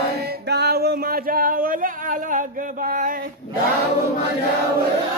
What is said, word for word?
डाव माझ्यावर आला ग बाय, डाव माझ्यावर